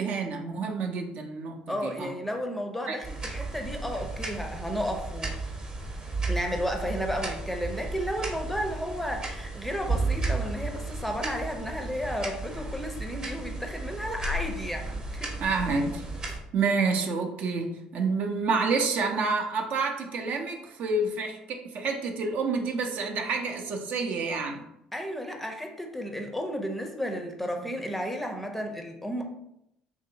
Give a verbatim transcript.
إهانة مهمة جدا النقطة اه دي. يعني اه لو الموضوع داخل في الحته دي اه اوكي ه- هنقف ونعمل وقفه هنا بقى ونتكلم. لكن لو الموضوع اللي هو غيره بسيطه وان هي بس صعبان عليها ابنها اللي هي ربته كل السنين دي وبيتاخد منها، لا عادي يعني. عادي. ماشي اوكي. م- معلش انا قطعت كلامك في في حك- في حتة الام دي، بس ده حاجة اساسية يعني. ايوه، لا حته ال- الام بالنسبه للطرفين، العيله عامه، الام